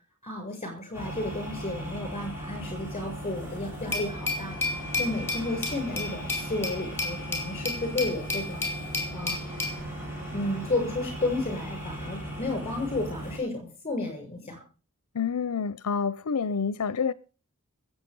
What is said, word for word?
啊，我想不出来这个东西，我没有办法按时的交付，我的压压力好大，就每天都陷在这种思维里头，可能是不是对我这个，啊，嗯，做不出东西来，反而没有帮助，反而是一种负面的影响。嗯，哦，负面的影响，这个